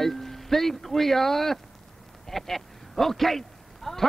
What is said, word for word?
I think we are. Okay.